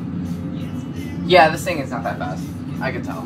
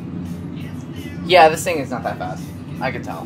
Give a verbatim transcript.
Yeah, this thing is not that fast. I can tell.